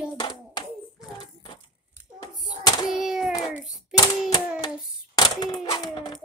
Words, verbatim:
Spear, spear, spear.